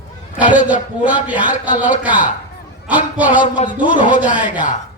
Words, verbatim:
अरे जब पूरा बिहार का लड़का अनपढ़ और मजदूर हो जाएगा